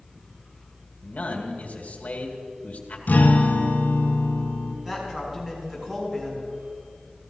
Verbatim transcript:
None is a slave whose... That dropped him into the coal bin.